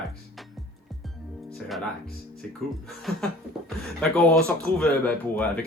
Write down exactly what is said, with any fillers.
C'est relax. C'est cool. Fait qu'on se retrouve ben, pour, avec